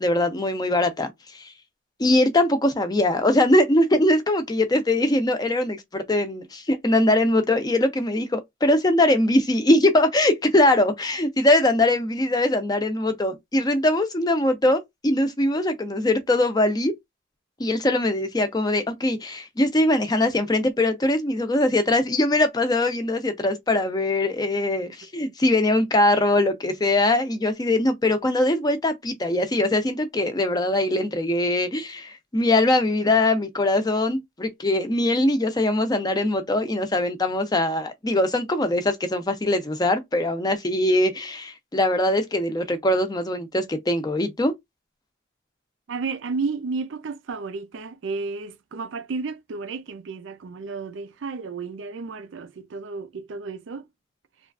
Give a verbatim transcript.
de verdad muy, muy barata. Y él tampoco sabía, o sea, no, no, no es como que yo te esté diciendo, él era un experto en, en andar en moto, y él lo que me dijo, pero sé andar en bici, y yo, claro, si sabes andar en bici, sabes andar en moto. Y rentamos una moto, y nos fuimos a conocer todo Bali, y él solo me decía como de, ok, yo estoy manejando hacia enfrente, pero tú eres mis ojos hacia atrás, y yo me la pasaba viendo hacia atrás para ver eh, si venía un carro o lo que sea, y yo así de, no, pero cuando des vuelta pita, y así, o sea, siento que de verdad ahí le entregué mi alma, mi vida, mi corazón, porque ni él ni yo sabíamos andar en moto, y nos aventamos a, digo, son como de esas que son fáciles de usar, pero aún así, la verdad es que de los recuerdos más bonitos que tengo. ¿Y tú? A ver, a mí mi época favorita es como a partir de octubre, que empieza como lo de Halloween, Día de Muertos y todo, y todo eso.